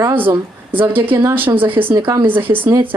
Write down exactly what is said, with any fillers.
Разом, завдяки нашим захисникам і захисницям,